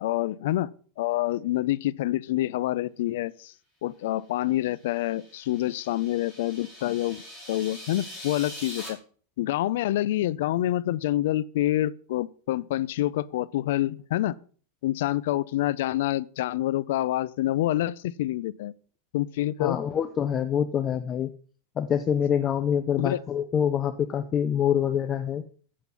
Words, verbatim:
और है ना, अ, नदी की ठंडी ठंडी हवा रहती है, और अ, पानी रहता है, सूरज सामने रहता है डूबता या उगता हुआ, है ना, वो अलग चीज होता है। गांव में अलग ही है, गांव में मतलब जंगल, पेड़, प- प- पंछियों का कौतूहल, है ना, इंसान का उठना जाना, जानवरों का आवाज देना, वो अलग से फीलिंग देता है। तुम फील हाँ, करो। वो तो है, वो तो है भाई। अब जैसे मेरे गांव में अगर बात तुम्हें करें तो वहाँ पे काफी मोर वगैरह है।